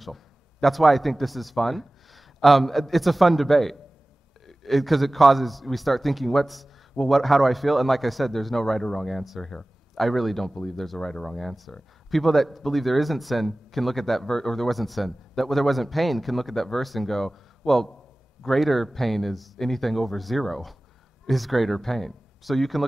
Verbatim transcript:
That's why I think this is fun. Um, it's a fun debate because it, it causes, we start thinking, what's, well, what, how do I feel? And like I said, there's no right or wrong answer here. I really don't believe there's a right or wrong answer. People that believe there isn't sin can look at that verse, or there wasn't sin, that well, there wasn't pain, can look at that verse and go, well, greater pain is anything over zero is greater pain. So you can look